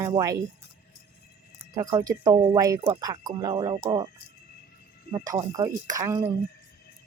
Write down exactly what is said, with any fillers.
ไวถ้าเขาจะโตไวกว่าผักของเราเราก็มาถอนเขาอีกครั้งหนึ่ง